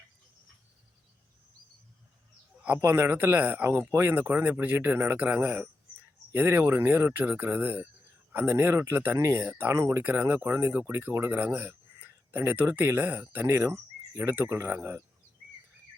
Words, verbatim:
அப்போ அந்த இடத்துல அவங்க போய் அந்த குழந்தைய பிடிச்சிக்கிட்டு நடக்கிறாங்க. எதிரே ஒரு நீரூற்று இருக்கிறது. அந்த நீரூற்றில் தண்ணியை தானும் குடிக்கிறாங்க, குழந்தைங்க குடிக்க கொடுக்குறாங்க. தன்னுடைய துருத்தியில் தண்ணீரும் எடுத்துக்கொள்கிறாங்க.